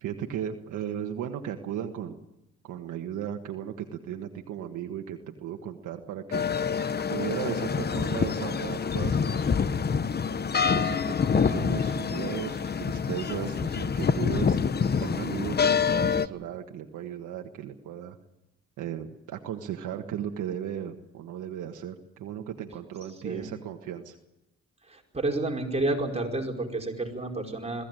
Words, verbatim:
Fíjate que eh, es bueno que acudan con, con ayuda, qué bueno que te tienen a ti como amigo y que te pudo contar para que pudiera de cierta forma desahogar todas sus, sus, sus miedos, sus tristezas, sus inquietudes, y que sea un amigo que le pueda asesorar, que le pueda ayudar y que le pueda eh, aconsejar qué es lo que debe o no debe de hacer. Qué bueno que te encontró en ti Sí. esa confianza. Por eso también quería contarte eso, porque sé que eres una persona